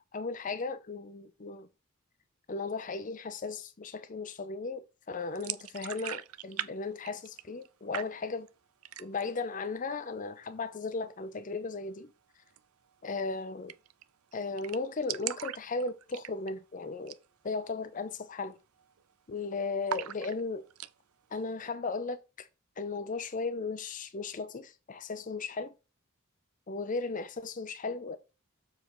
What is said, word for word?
اول حاجه م- م- الموضوع حقيقي حساس بشكل مش طبيعي، فانا متفهمه ال- اللي انت حاسس بيه. واول حاجه بعيدا عنها انا حابه اعتذر لك عن تجربه زي دي. آم، آم، ممكن ممكن تحاول تخرج منها، يعني ده يعتبر انسب حل. ل- لان انا حابه اقول لك الموضوع شويه مش مش لطيف، احساسه مش حلو. وغير ان احساسه مش حلو،